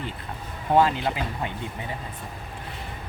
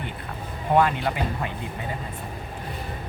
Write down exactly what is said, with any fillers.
ผิดครับเพราะว่าอันนี้เราเป็นหอยดิบไม่ได้หอยสด